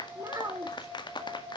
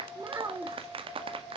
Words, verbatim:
No.